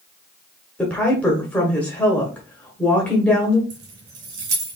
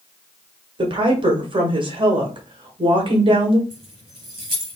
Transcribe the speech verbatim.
The piper from his hillock, walking down the